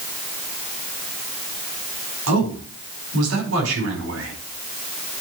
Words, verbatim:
Oh, was that why she ran away?